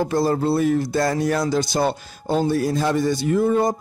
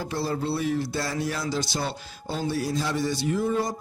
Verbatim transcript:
Popular belief that Neanderthal only inhabited Europe